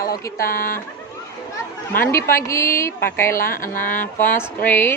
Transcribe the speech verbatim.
Kalau kita mandi pagi, pakailah anak first grade